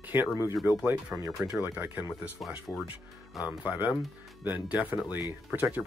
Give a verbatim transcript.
can't remove your build plate from your printer like I can with this FlashForge um, five M, then definitely protect your